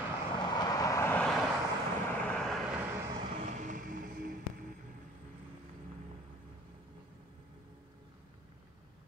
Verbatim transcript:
(no speech)